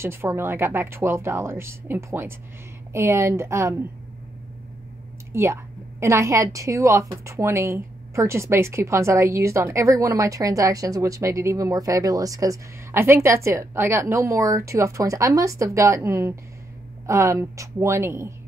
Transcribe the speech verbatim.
formula. I got back twelve dollars in points. And, um, yeah. And I had two off of twenty purchase-based coupons that I used on every one of my transactions, which made it even more fabulous, because I think that's it. I got no more two off twenties. I must have gotten um, twenty